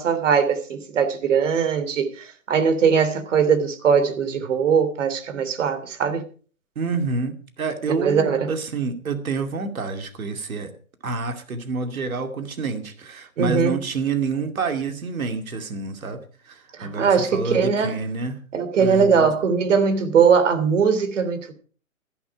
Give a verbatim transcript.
vibe, assim, cidade grande, aí não tem essa coisa dos códigos de roupa, acho que é mais suave, sabe? Uhum. É, É mais da eu, hora. assim, eu tenho vontade de conhecer a África de modo geral, o continente, mas não Uhum. tinha nenhum país em mente, assim, sabe? Agora Ah, que você acho que falou do Quênia, Quênia, é, o Quênia é legal, a uhum. comida é muito boa, a música é muito